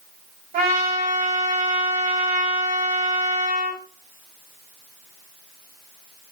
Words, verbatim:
(no speech)